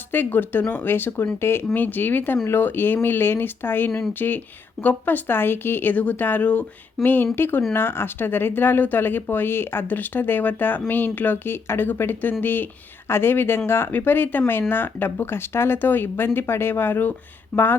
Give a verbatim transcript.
స్వస్తిక్ గుర్తును వేసుకుంటే మీ జీవితంలో ఏమీ లేని స్థాయి నుంచి గొప్ప స్థాయికి ఎదుగుతారు. మీ ఇంటికున్న అష్టదరిద్రాలు తొలగిపోయి అదృష్ట దేవత మీ ఇంట్లోకి అడుగు పెడుతుంది. అదేవిధంగా విపరీతమైన డబ్బు కష్టాలతో ఇబ్బంది పడేవారు బాగా